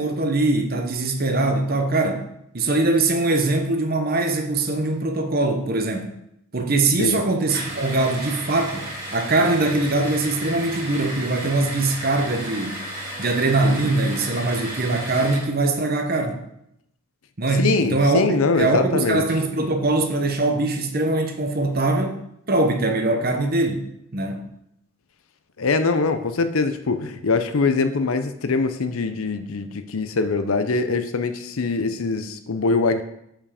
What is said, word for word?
morto ali, está desesperado e tal, cara, isso ali deve ser um exemplo de uma má execução de um protocolo, por exemplo. Porque se isso Sim. acontecer com o gado de fato, a carne daquele gado vai ser extremamente dura, porque vai ter umas descargas de, de adrenalina e sei lá mais o que na carne que vai estragar a carne. Mãe, sim, então é sim, óbvio, não, é óbvio que os caras têm uns protocolos para deixar o bicho extremamente confortável para obter a melhor carne dele, né? É, não, não, com certeza, tipo, eu acho que o exemplo mais extremo, assim, de, de, de, de que isso é verdade é, é justamente esse, esses, o boi wagyu